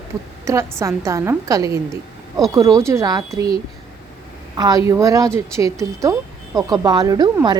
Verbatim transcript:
పుత్ర సంతానం కలిగింది. ఒకరోజు రాత్రి ఆ యువరాజు చేతులతో ఒక బాలుడు మర